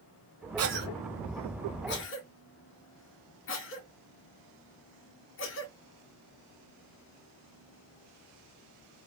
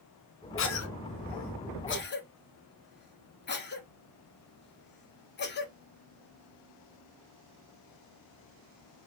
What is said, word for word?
(no speech)